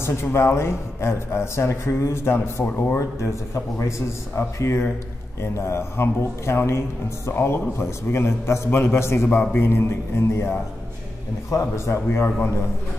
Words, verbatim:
Central Valley at uh, Santa Cruz, down at Fort Ord. There's a couple races up here in uh, Humboldt County, and so all over the place. We're gonna. That's one of the best things about being in the in the uh, in the club, is that we are going to